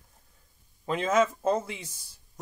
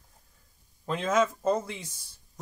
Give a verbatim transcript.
When you have all these